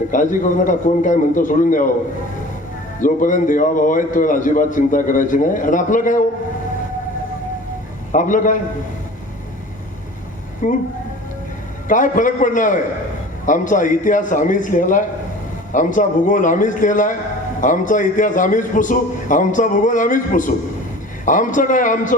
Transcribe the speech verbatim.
काळजी करू नका, कोण काय म्हणतो सोडून द्यावं. जोपर्यंत देवाभाव आहेत तो अजिबात चिंता करायची नाही. आणि आपलं काय हो, आपलं काय काय फरक पडणार आहे? आमचा इतिहास आम्हीच लिहिलाय, आमचा भूगोल आम्हीच लिहिलाय, आमचा इतिहास आम्हीच पुसू, आमचा भूगोल आम्हीच पुसू. आमचं काय, आमचं